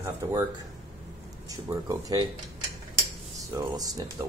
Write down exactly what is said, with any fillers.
have to work. Should work okay. So we'll snip the